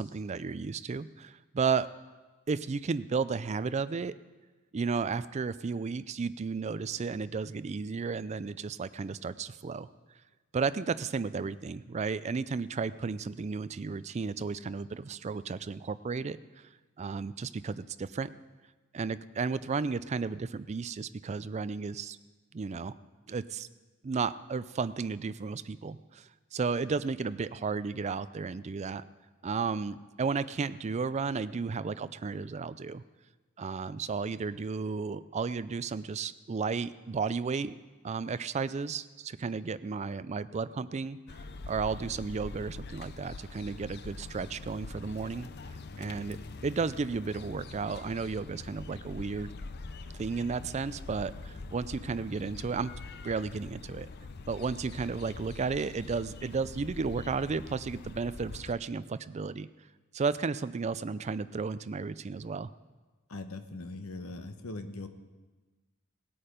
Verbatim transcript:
something that you're used to. But if you can build a habit of it, you know, after a few weeks, you do notice it and it does get easier and then it just like kind of starts to flow. But I think that's the same with everything, right? Anytime you try putting something new into your routine, it's always kind of a bit of a struggle to actually incorporate it, um, just because it's different. And it, and with running, it's kind of a different beast, just because running is, you know, it's not a fun thing to do for most people. So it does make it a bit hard to get out there and do that. Um, and when I can't do a run, I do have like alternatives that I'll do. Um, so I'll either do I'll either do some just light body weight um, exercises to kind of get my my blood pumping, or I'll do some yoga or something like that to kind of get a good stretch going for the morning. And it, it does give you a bit of a workout. I know yoga is kind of like a weird thing in that sense, but once you kind of get into it, I'm barely getting into it. But once you kind of like look at it, it does it does you do get a workout out of it. Plus you get the benefit of stretching and flexibility. So that's kind of something else that I'm trying to throw into my routine as well. I definitely hear that. I feel like yo-